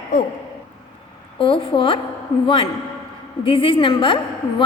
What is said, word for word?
O. O for one. This is number one.